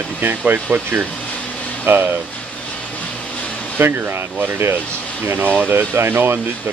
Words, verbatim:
You can't quite put your uh, finger on what it is. You know, that I know in the, the